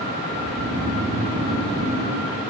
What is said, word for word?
(no speech)